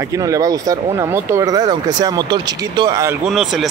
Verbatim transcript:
Aquí no le va a gustar una moto, ¿verdad? Aunque sea motor chiquito, a algunos se les